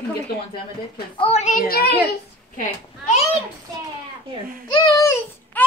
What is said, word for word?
You can get the ones Emma did. Oh, and yeah. Okay. Here.